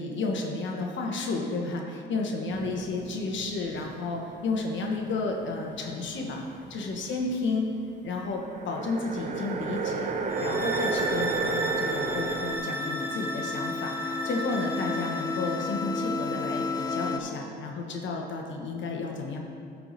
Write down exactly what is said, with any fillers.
用什么样的话术，对吧？用什么样的一些句式，然后用什么样的一个呃程序吧，就是先听，然后保证自己已经理解，然后再去跟他这个沟通，讲你自己的想法。最后呢，大家能够心平气和的来比较一下，然后知道到底应该要怎么样